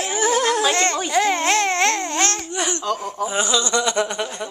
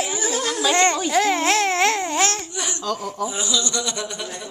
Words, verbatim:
Mới chị ơi. Ồ ồ ồ.